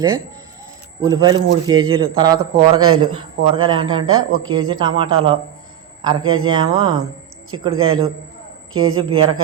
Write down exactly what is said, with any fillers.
ఉల్లిపాయలు మూడు కేజీలు, తర్వాత కూరగాయలు కూరగాయలు ఏంటంటే ఒక కేజీ టమాటాలు, అర కేజీ ఏమో చిక్కుడుకాయలు, కేజీ బీరకాయ